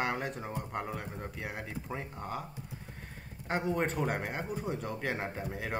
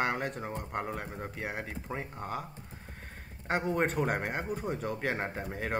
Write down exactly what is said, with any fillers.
အောင်လဲကျွန်တော်ကဘာလုပ်လိုက်မလဲဆိုတော့ပြန်အဲ့ဒီ print r အခုဝယ်ထုတ်လိုက်မယ်အခုထုတ်ရင်ကျွန်တော်ပြန်လာတက်မယ်အဲ့တော့